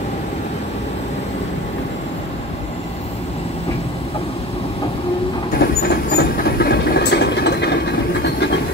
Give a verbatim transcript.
(no speech)